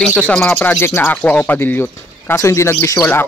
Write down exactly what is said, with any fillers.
Ito sa mga project na aqua o pa-dilute. Kaso hindi nag-visual aqua.